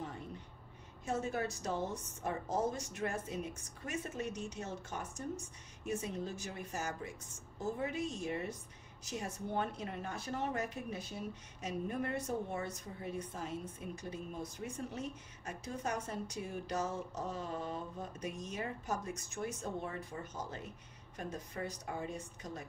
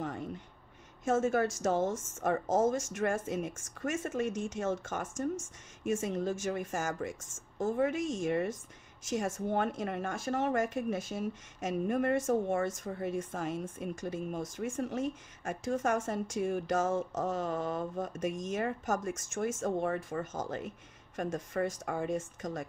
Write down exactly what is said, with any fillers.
line. Hildegard's dolls are always dressed in exquisitely detailed costumes using luxury fabrics. Over the years, she has won international recognition and numerous awards for her designs, including most recently a two thousand two Doll of the Year Public Choice Award for Holly from the First Artist Collection.